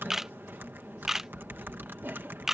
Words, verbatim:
(no speech)